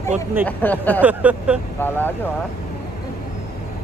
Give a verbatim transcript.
Putnik. Kala nyo ha.